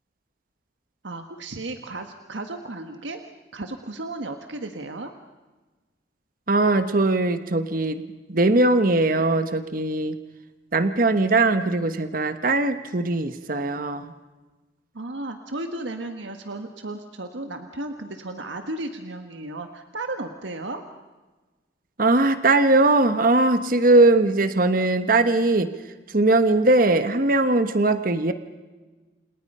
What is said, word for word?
아, 혹시 가, 가족 관계? 가족 구성원이 어떻게 되세요? 아, 저희, 저기, 네 명이에요. 저기, 남편이랑, 그리고 제가 딸 둘이 있어요. 아, 저희도 네 명이에요. 저, 저, 저도 남편, 근데 저는 아들이 두 명이에요. 딸은 어때요? 아, 딸요? 아, 지금 이제 저는 딸이 두 명인데, 한 명은 중학교